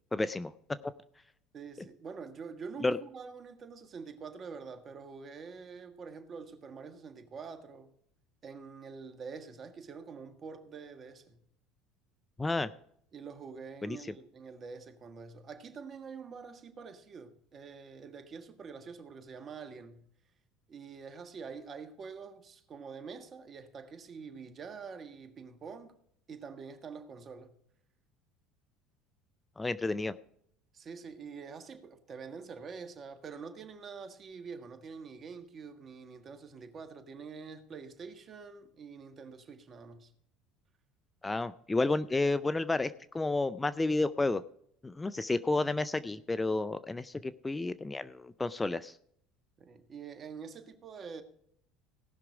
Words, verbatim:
Fue pésimo. Sí, sí. Bueno, yo, yo nunca he Lo- jugado un Nintendo sesenta y cuatro de verdad, pero jugué, por ejemplo, el Super Mario sesenta y cuatro en el D S, ¿sabes? Que hicieron como un port de D S. Ah, Y lo jugué en buenísimo. el, en el D S cuando eso. Aquí también hay un bar así parecido. Eh, el de aquí es súper gracioso porque se llama Alien. Y es así, hay, hay juegos como de mesa y está que sí billar y ping pong y también están las consolas. Ah, entretenido. Sí, sí, y es así, pues, te venden cerveza, pero no tienen nada así viejo, no tienen ni GameCube ni Nintendo sesenta y cuatro, tienen es PlayStation y Nintendo Switch nada más. Ah, igual buen- eh, bueno el bar, este es como más de videojuegos. No sé si hay juegos de mesa aquí, pero en ese que fui tenían consolas. Sí, y en ese tipo de